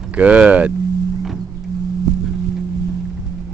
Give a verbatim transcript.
Good.